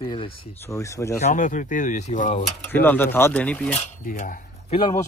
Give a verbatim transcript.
तेज ऐसी सो इस वजह से शाम में थोड़ी तेज हो जैसी हवा। फिलहाल तो था देनी पी है जी। हाँ फिलहाल